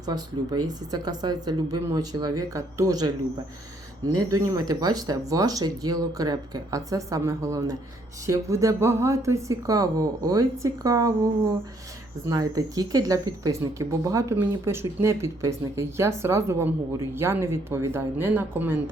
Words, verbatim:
вас любить. Якщо це касається любимого чоловіка, теж любить. Не донімайте, бачите, ваше діло крепке, а це саме головне. Ще буде багато цікавого, ой, цікавого. Знаєте, тільки для підписників, бо багато мені пишуть не підписники. Я сразу вам говорю, я не відповідаю, не на коментарі.